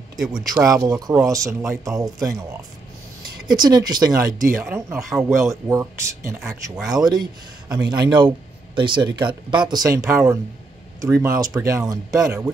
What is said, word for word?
it would travel across and light the whole thing off. It's an interesting idea. I don't know how well it works in actuality. I mean, I know they said it got about the same power and three miles per gallon better, which